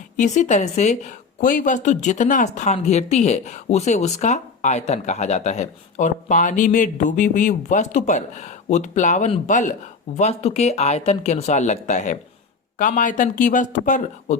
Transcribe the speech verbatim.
इसी तरह से कोई वस्तु जितना स्थान घेरती है उसे उसका आयतन कहा जाता है। और पानी में डूबी हुई वस्तु पर उत्प्लावन बल वस्तु के आयतन के अनुसार लगता है। कम आयतन की वस्तु पर